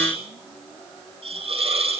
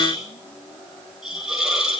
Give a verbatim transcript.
(no speech)